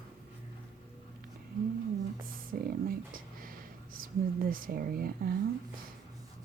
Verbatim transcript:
Okay, let's see, I might smooth this area out.